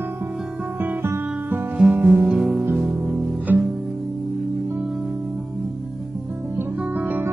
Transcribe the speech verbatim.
(no speech)